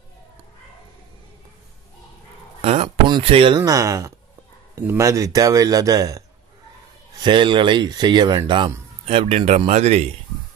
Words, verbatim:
புன்செயல்னா இந்த மாதிரி தேவையில்லாத செயல்களை செய்ய வேண்டாம் அப்படின்ற மாதிரி